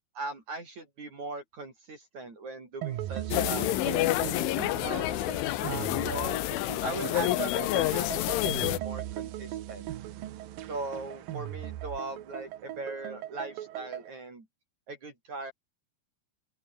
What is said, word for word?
um, I should be more consistent when doing such uh, I would have to be more consistent. So for me to have like a better lifestyle and a good car